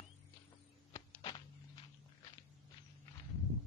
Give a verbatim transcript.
(no speech)